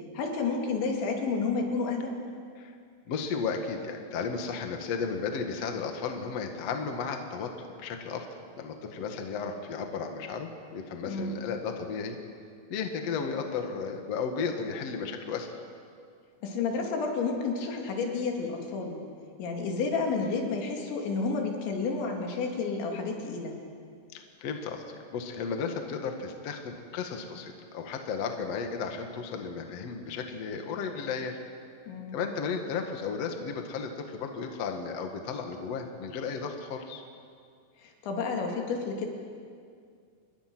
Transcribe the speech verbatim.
هل كان ممكن ده يساعدهم إن هم يكونوا أهدى؟ بُصّي، هو أكيد يعني تعليم الصحة النفسية ده من بدري بيساعد الأطفال إن هم يتعاملوا مع التوتر بشكل أفضل، لمّا الطفل مثلًا يعرف يعبّر عن مشاعره ويفهم مثلًا إمم. القلق ده طبيعي، بيهدى كده ويقدّر أو بيقدر يحل مشاكله أسهل. بس المدرسة برضه ممكن تشرح الحاجات ديّة للأطفال، يعني إزاي بقى من غير ما يحسّوا إن هم بيتكلّموا عن مشاكل أو حاجات تقيلة؟ فهمت قصدِك. بُصّي، هي المدرسة بتقدر تستخدم قصص بسيطة أو حتى ألعاب جماعية كده عشان توصل لمفاهيم بشكل قريب للعيال. إمم. كمان تمارين التنفس أو الرسم دي بتخلّي الطفل برضه يطلع ال أو بيطلّع اللي جواه من غير أي ضغط خالص. طب بقى لو في طفل كده